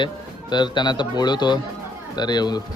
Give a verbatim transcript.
तर त्यांना आता बोलवतो तर येऊ